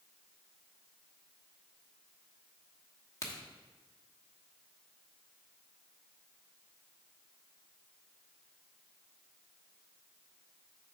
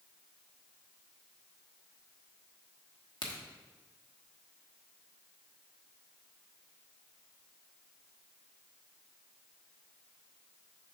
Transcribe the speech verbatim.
(no speech)